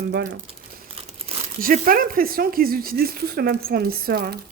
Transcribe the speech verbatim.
Bon. J'ai pas l'impression qu'ils utilisent tous le même fournisseur. Hein.